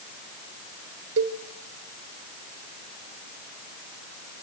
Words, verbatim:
(no speech)